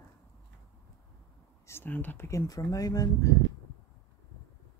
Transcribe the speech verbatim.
Stand up again for a moment.